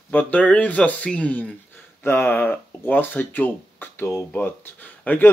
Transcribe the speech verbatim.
But there is a scene that was a joke though, but I guess